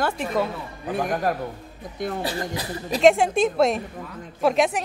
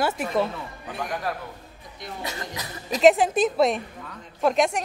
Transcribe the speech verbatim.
Diagnóstico. ¿Y qué sentís, pues? ¿Por qué hacen